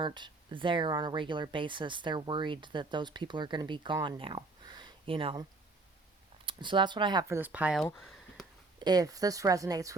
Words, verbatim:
aren't there on a regular basis, they're worried that those people are going to be gone now, you know. So that's what I have for this pile. If this resonates with